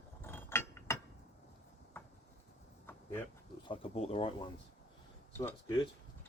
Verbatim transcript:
Yep, looks like I bought the right ones. So that's good.